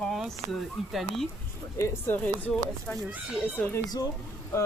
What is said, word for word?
France, Italie et ce réseau, Espagne aussi, et ce réseau